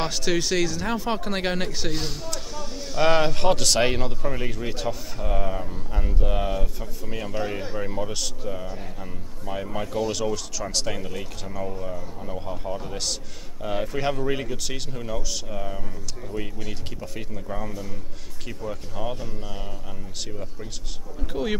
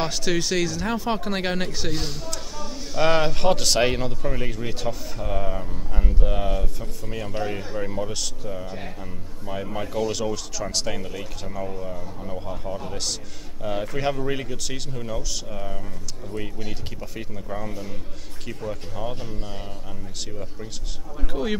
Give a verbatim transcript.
Last two seasons, how far can they go next season? Uh, hard to say. You know, the Premier League is really tough, um, and uh, for, for me, I'm very, very modest, uh, and, and my my goal is always to try and stay in the league because I know uh, I know how hard it is. Uh, if we have a really good season, who knows? Um, but we we need to keep our feet on the ground and keep working hard and uh, and see where that brings us. Cool. You